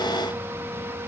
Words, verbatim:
(no speech)